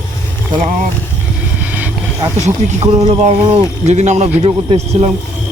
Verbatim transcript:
তাহলে আমার এত শক্তি কী করে হলো বাবা, যেদিন আমরা ভিডিও করতে এসেছিলাম